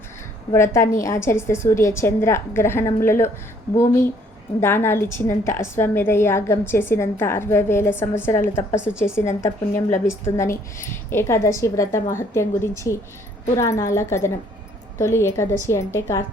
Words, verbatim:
వ్రతాన్ని ఆచరిస్తే సూర్య చంద్ర గ్రహణములలో భూమి దానాలు ఇచ్చినంత, అశ్వమేధ యాగం చేసినంత, అరవై వేల సంవత్సరాలు తపస్సు చేసినంత పుణ్యం లభిస్తుందని ఏకాదశి వ్రత మహత్యం గురించి పురాణాల కథనం. తొలి ఏకాదశి అంటే కార్తీక